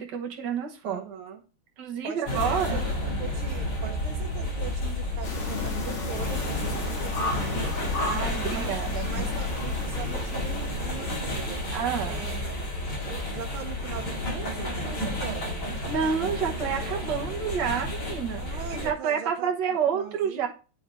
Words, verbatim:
que eu vou tirando as fotos. Aham. Inclusive Pode ter agora certeza que eu vou te pode ter certeza que eu vou te indicar as fotografias todas pra você poder ver. ai, obrigada. Mas só que eu precisava de uma ajuda. Ah, Eh, já tá no final do mês ou começa agora? não, já foi acabando já, menina. Ah, já Já tô tá é já pra tá fazer outro acabando. já.